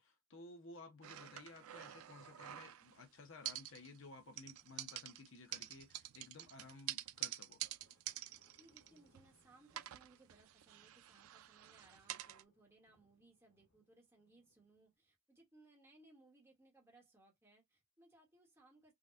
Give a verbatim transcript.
तो वो आप मुझे बताइए आपको ऐसा कौन-सा काम है, अच्छा-सा आराम चाहिए जो आप अपनी मनपसंद की चीज़ें करके एकदम आराम कर सको? जी, देखिए मुझे ना शाम का समय मुझे बड़ा पसंद है कि शाम का समय मैं आराम करूँ, थोड़े ना मूवी सब देखूँ, थोड़े संगीत सुनूँ। मुझे न नए-नए मूवी देखने का बड़ा शौक है। मैं चाहती हूँ शाम का